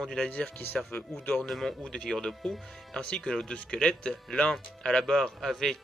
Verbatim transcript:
du navire qui servent ou d'ornement ou de figure de proue, ainsi que nos deux squelettes, l'un à la barre avec